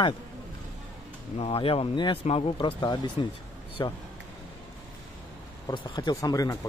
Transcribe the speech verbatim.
Но я вам не смогу просто объяснить. Все. Просто хотел сам рынок